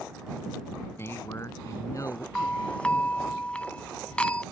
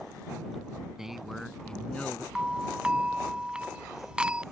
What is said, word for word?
They were no